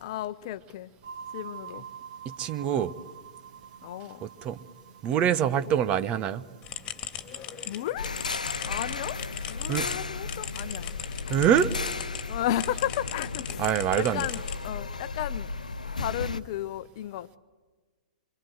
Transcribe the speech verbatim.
아 오케이 오케이. 질문으로. 이 친구 어. 보통 물에서 활동을 많이 하나요? 물? 아니요. 물에서 활동 아니야. 응? 아이 말도 안 돼. 약간 어, 약간 다른 그인 것.